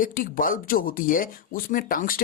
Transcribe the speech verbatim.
electric bulb जो होती है उसमें टंगस्टन